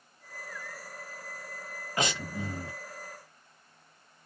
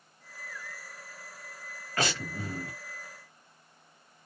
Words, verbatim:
(no speech)